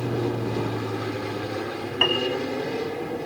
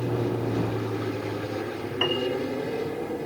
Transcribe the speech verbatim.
(no speech)